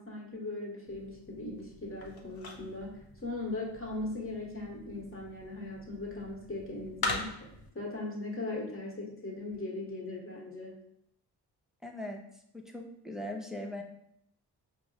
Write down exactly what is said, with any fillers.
Sanki böyle bir şeymiş gibi ilişkiler konusunda. Sonunda kalması gereken insan, yani hayatımızda kalması gereken insan. Zaten biz ne kadar itersek itelim geri gelir bence. Evet, bu çok güzel bir şey. Ben